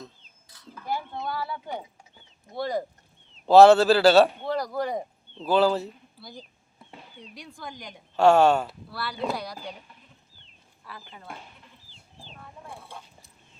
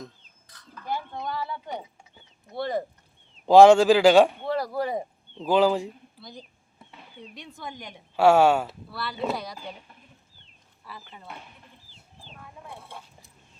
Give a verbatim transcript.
त्यांचं वालाचं गोळ. वालाचं बिरड का? गोळ गोळ गोळ म्हणजे म्हणजे ते बिन सोललेलं. हा हा वाल बिलाय घातलेलं. आखण वाल.